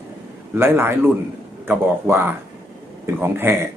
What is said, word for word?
หลายๆรุ่นก็บอกว่าเป็นของแท้